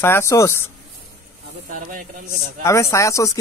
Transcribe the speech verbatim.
साया सॉस। अबे तारवा एकराम से अबे साया सॉस